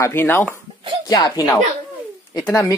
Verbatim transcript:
अभिनव क्या अभिनव इतना